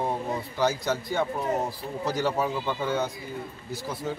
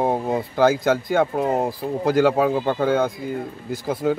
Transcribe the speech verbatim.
strike चलती आप उपजिलापाल पाखे आसी डिस्कसन